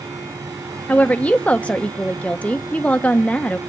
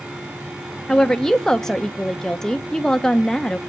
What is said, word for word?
However, you folks are equally guilty. You've all gone mad over